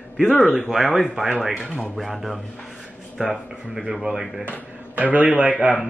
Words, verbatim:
These are really cool. I always buy like, I don't know, random stuff from the Goodwill like this. I really like um